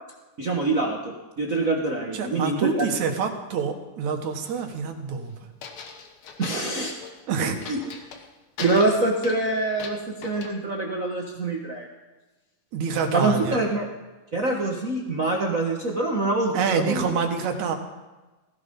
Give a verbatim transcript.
diciamo di lato, dietro il guardrail. Cioè, ma tu ti sei fatto l'autostrada fino a dove? Fino alla stazione, la stazione centrale, quella dove ci sono i treni. Di Catania. Era, che era così macabra, però non avevo... Eh, dico, ma di Catania.